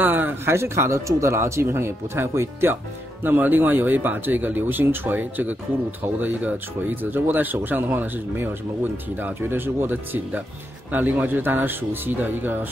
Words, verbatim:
那还是卡得住的啦，基本上也不太会掉。那么另外有一把这个流星锤，这个骷髅头的一个锤子，这握在手上的话呢是没有什么问题的，绝对是握得紧的。那另外就是大家熟悉的一个